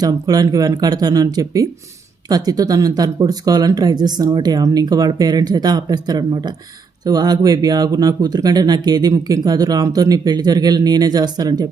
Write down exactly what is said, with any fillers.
చంపుకోవడానికి వెనకాడతానని చెప్పి కత్తితో తనని తను పొడుచుకోవాలని ట్రై చేస్తాను అనమాట యామిని. ఇంకా వాళ్ళ పేరెంట్స్ అయితే ఆపేస్తారనమాట. సో ఆగు బేబీ ఆగు, నా కూతురు కంటే నాకు ఏది ముఖ్యం కాదు, రామ్తో నీ పెళ్లి జరిగేలా నేనే చేస్తానని చెప్పి